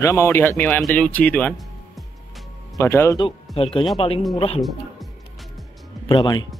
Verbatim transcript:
Karena mau lihat Mio M tiga Uji itu kan. Padahal tuh harganya paling murah loh. Berapa nih?